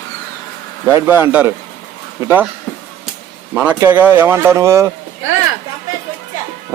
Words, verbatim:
guide bye అంటారు ఇటా మనక్కేగా ఏమంటావు నువ్వు